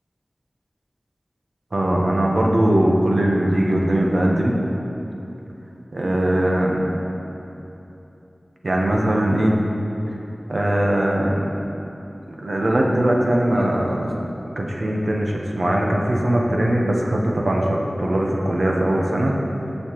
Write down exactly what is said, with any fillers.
اه انا برضو كل اللي بيجي قدامي بقدم. آه يعني مثلا ايه. آه لغايه دلوقتي يعني ما ما كانش فيه انترنشيبس معينه، كان في سمر تريننج بس خدته طبعا عشان طلابي في الكليه في اول سنه.